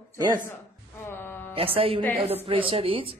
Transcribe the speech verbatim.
Yes. Uh, S I unit of the pressure is